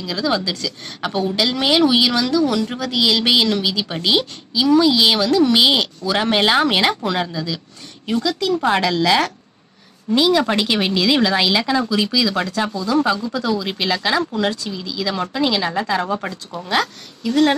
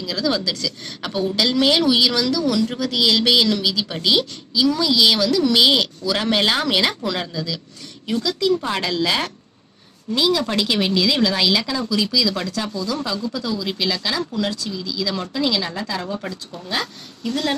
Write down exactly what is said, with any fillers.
அப்படிங்கிறது வந்துடுச்சு. அப்போ உடல் மேல் உயிர் வந்து ஒன்றுவது இயல்பே என்னும் விதிப்படி இம்மு ஏ வந்து மே உரமெலாம் என புணர்ந்தது. யுகத்தின் பாடல்ல நீங்க படிக்க வேண்டியது இவ்வளவுதான். இலக்கண குறிப்பு இது படிச்சா போதும். பகுப்பத உறுப்பு இலக்கணம், புணர்ச்சி விதி இதை மட்டும் நீங்க நல்லா தரவா படிச்சுக்கோங்க. இதுல